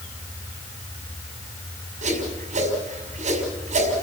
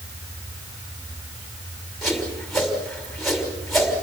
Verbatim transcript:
(no speech)